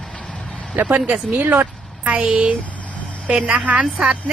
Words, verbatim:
แล้วเพิ่นก็สิมีรถไอเป็นอาหารสัตว์